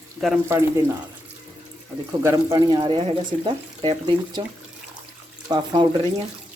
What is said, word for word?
ਗਰਮ ਪਾਣੀ ਦੇ ਨਾਲ। ਆ ਦੇਖੋ ਗਰਮ ਪਾਣੀ ਆ ਰਿਹਾ ਹੈਗਾ ਸਿੱਧਾ ਟੈਪ ਦੇ ਵਿੱਚੋਂ, ਭਾਫਾਂ ਉੱਡ ਰਹੀਆਂ।